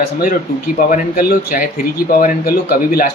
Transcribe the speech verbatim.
समझ रहे हो, टू की पावर एन कर लो चाहे थ्री की पावर एन कर लो, कभी भी लास्ट